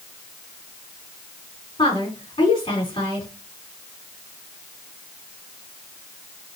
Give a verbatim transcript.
Father, are you satisfied?